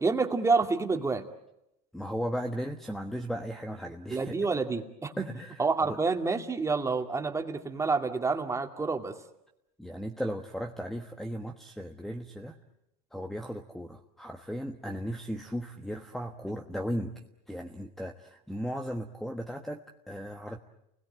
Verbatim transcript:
يا اما يكون بيعرف يجيب اجوان. ما هو بقى جريليتش ما عندوش بقى اي حاجه من الحاجات لا دي دي ولا دي. هو حرفيا ماشي يلا هو انا بجري في الملعب يا جدعان ومعايا الكرة وبس. يعني انت لو اتفرجت عليه في اي ماتش جريليتش ده، هو بياخد الكوره حرفيا، انا نفسي يشوف يرفع كوره، ده وينج. يعني انت معظم الكور بتاعتك آه، عرض